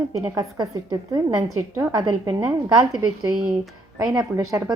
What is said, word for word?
പിന്നെ കസ്കസ് ഇട്ടിട്ട് നനച്ചിട്ടു അതിൽ പിന്നെ ഗാൽത്തി വെച്ച് ഈ പൈനാപ്പിളിൻ്റെ ഷർബത്ത്